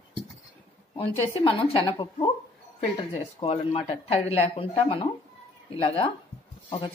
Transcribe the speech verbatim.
ఉంచేసి మనం శనగపప్పు ఫిల్టర్ చేసుకోవాలన్నమాట. తడి లేకుండా మనం ఇలాగా ఒక